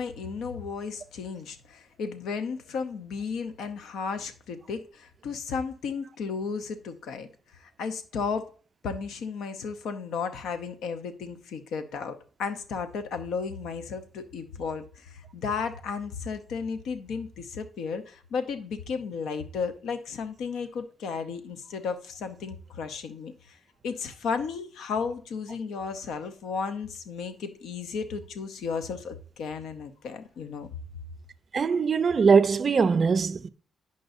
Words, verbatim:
My inner voice changed. It went from being an harsh critic to something closer to guide. I stopped punishing myself for not having everything figured out and started allowing myself to evolve. That uncertainty didn't disappear, but it became lighter, like something I could carry instead of something crushing me. It's funny how choosing yourself once make it easier to choose yourself again and again, you know. And you know, let's be honest.